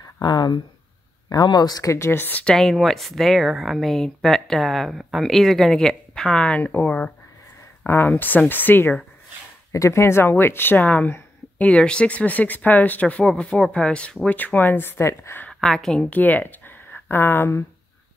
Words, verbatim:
um, I almost could just stain what's there. I mean, but uh, I'm either going to get pine or um, some cedar. It depends on which, um, either six by six post or four by four post, which ones that I can get. Um,